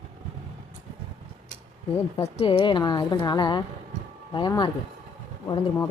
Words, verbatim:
first நம்ம இது பண்ணுறதுனால பயமாக இருக்குது, உடஞ்சிருமோ